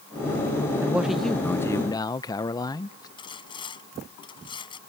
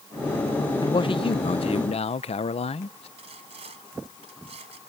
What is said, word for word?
What are you going to do now, Caroline?